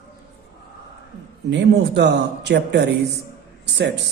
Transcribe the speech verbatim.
Name of the chapter is sets.